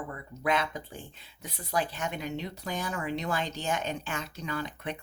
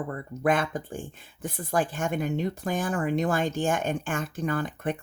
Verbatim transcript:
forward rapidly. This is like having a new plan or a new idea and acting on it quickly.